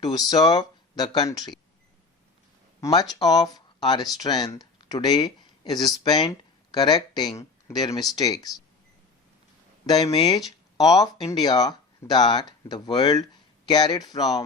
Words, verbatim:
to serve the country. Much of our strength today is spent correcting their mistakes. The image of India that the world carried from